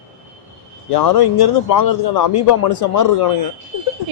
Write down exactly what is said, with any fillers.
யாரும் இங்க இருந்து பாக்குறதுக்கு அந்த அமீபா மனுஷன் மாதிரி இருக்கானுங்க.